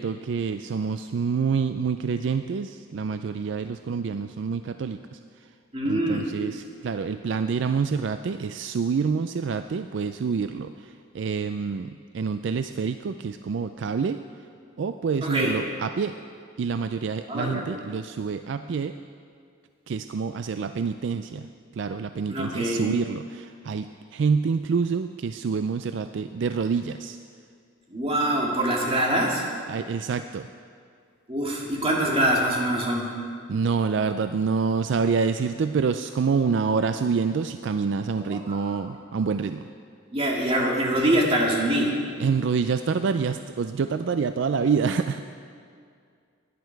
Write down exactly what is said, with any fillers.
Creo que somos muy, muy creyentes, la mayoría de los colombianos son muy católicos. Mm. Entonces, claro, el plan de ir a Monserrate es subir Monserrate, puedes subirlo eh, en un telesférico que es como cable, o puedes okay. subirlo a pie. Y la mayoría de la gente lo sube a pie, que es como hacer la penitencia. Claro, la penitencia okay. es subirlo. Hay gente incluso que sube Monserrate de rodillas. ¡Wow! ¿Por las gradas? Ay, exacto. Uf, ¿y cuántas gradas más o menos son? No, la verdad no sabría decirte, pero es como una hora subiendo si caminas a un ritmo, a un buen ritmo. ¿Y, y en rodillas tardas un día? En rodillas tardarías, pues yo tardaría toda la vida.